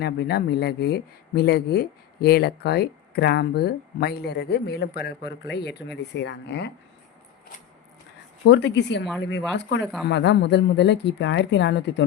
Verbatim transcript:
அப்படின்னா மிளகு மிளகு ஏலக்காய் கிராம்பு மயிலிறகு மேலும் பல பொருட்களை ஏற்றுமதி செய்கிறாங்க. போர்த்துகீசிய மாலுமி வாஸ்கோ ட காமா தான் முதல் முதல்ல கிபி ஆயிரத்தி நானூற்றி தொண்ணூறு